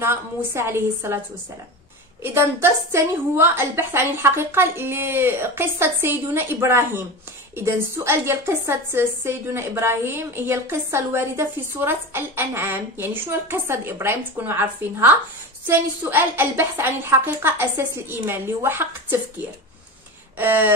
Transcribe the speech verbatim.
موسى عليه الصلاة والسلام. إذا الدرس الثاني هو البحث عن الحقيقة لقصة سيدنا إبراهيم. إذا السؤال ديال قصة سيدنا إبراهيم هي القصة الواردة في سورة الأنعام. يعني شنو القصة ديال إبراهيم تكونوا عارفينها. ثاني سؤال البحث عن الحقيقة أساس الإيمان اللي هو حق التفكير. أه